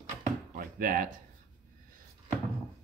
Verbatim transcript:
like that.